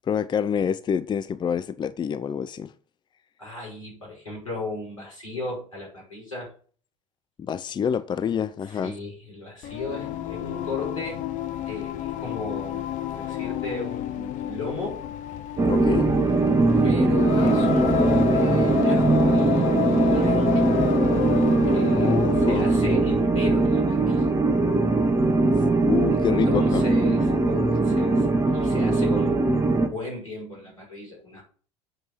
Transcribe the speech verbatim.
Prueba carne, este, tienes que probar este platillo o algo así. Ah, y por ejemplo, un vacío a la parrilla. Vacío la parrilla, ajá. Sí, el vacío es, es un corte, eh, es como decirte un lomo, Ok. pero es un eh, muy, muy rico. Eh, se hace entero en la parrilla. Uh, qué rico, ajá. Entonces, entonces, y se hace con un buen tiempo en la parrilla, unas